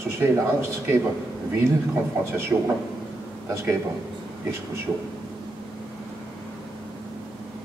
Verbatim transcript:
Social angst skaber vilde konfrontationer, der skaber eksklusion.